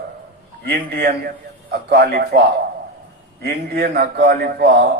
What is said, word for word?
Indian Akalipha. Indian Akalipha